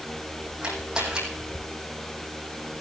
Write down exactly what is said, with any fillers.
(no speech)